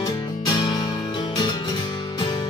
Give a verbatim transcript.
(no speech)